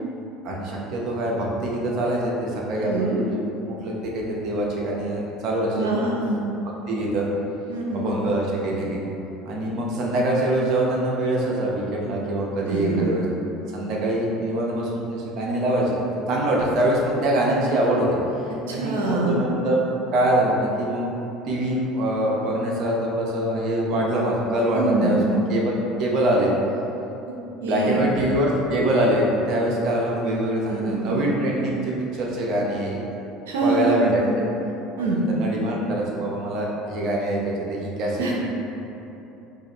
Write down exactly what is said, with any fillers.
आणि शक्यतो काय भक्तिगीतं चालायचे ते सकाळी हं. उठलं ते काहीतरी देवाचे गाणे चालू असायचे. हां. भक्तिगीतं, हं. अभंग असे काही-काही आणि मग संध्याकाळच्या वेळेस जेव्हा त्यांना वेळ असायचा विकेंडला किंवा कधी हं. एखाद्या वेळेस संध्याकाळी निवांत बसून ते असे गाणे लावायचे. तर चांगलं वाटायचं. त्यावेळेस मग त्या गाण्यांची आवड होती आणि अच्छा. नंतर-नंतर काय झालं ना, की मग टीव्ही अ, बघण्याचं थोडंसं हे वाढलं माझं, कल वाढला. हं. त्यावेळेस मग केबल केबल आले. ब्लॅक एंड व्हाईट टीव्हीवर केबल आले. मग त्यावेळेस काय झालं, मग वेगवेगळे चांगले हं. नवीन ट्रेंडिंगचे पिक्चरचे गाणे बघायला हां. भेटायचे. मग मी हं. त्यांना डिमांड करायचो, "बाबा मला हे गाणे ऐकायचे." तर ही कॅसेट